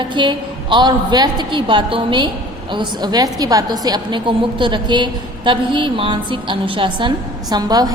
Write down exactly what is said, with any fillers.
रखे और व्यर्थ की बातों में व्यर्थ की बातों से अपने को मुक्त रखे, तभी मानसिक अनुशासन संभव है।